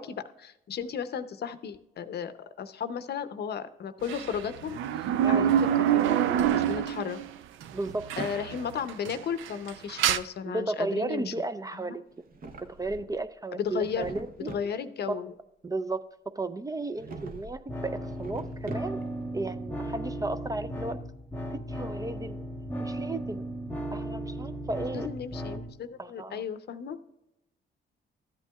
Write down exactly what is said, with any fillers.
بقى، مش أنتِ مثلًا تصاحبي آآ أصحاب مثلًا هو أنا كل خروجاتهم قاعدين في الكافيه مش بنتحرك، بالضبط. آآ رايحين مطعم بناكل، طب ما فيش خلاص إحنا مش قادرين بتغيّري نمشوا. البيئة اللي حواليكِ، بتغيّري البيئة اللي حوا اللي بتغيّري، حواليكِ بتغيّري الجو. فط بالضبط، فطبيعي أنتِ دماغِك بقت خلاص كمان يعني ما حدش هيأثّر عليكِ اللي هو بنتي هو لازم، مش لازم، أنا مش عارفة مش إيه، لازم نمشي، مش لازم ن فاهمة؟ أيوه فاهمة؟